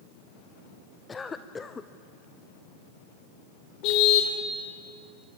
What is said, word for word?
(no speech)